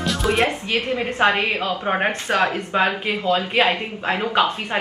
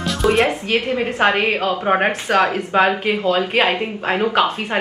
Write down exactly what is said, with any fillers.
तो यस, ये थे मेरे सारे प्रोडक्ट्स uh, इस बार के हॉल के। आई थिंक आई नो काफ़ी सारे